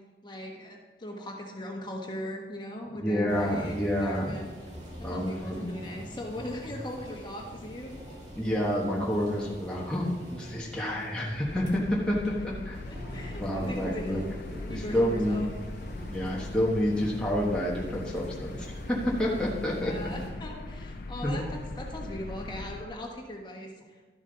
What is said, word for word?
like, uh, little pockets of your own culture, you know, within Yeah, the yeah. environment. A lot of people in Um T-N-A. So what your coworkers talk to you? Yeah, my coworkers will be like, "Who's this guy?" But I was like, "Look, it's Work for still yourself. me. Yeah, it's still me, just powered by a different substance." Yeah. Oh, that that's that sounds beautiful. Okay, I will I'll take your advice.